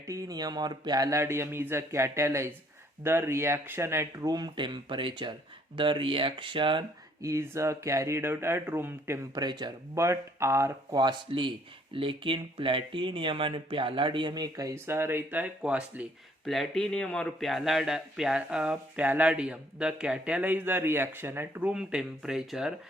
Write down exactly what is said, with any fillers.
Platinum or palladium is a catalyze the reaction at room temperature. The reaction is uh, carried out at room temperature but are costly. लेकिन platinum और palladium ये कैसा रहता है? Costly. Platinum और palladium the catalyse the reaction at room temperature